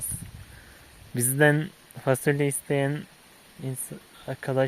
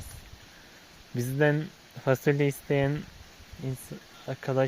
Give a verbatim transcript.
Bizden fasulye isteyen arkadaş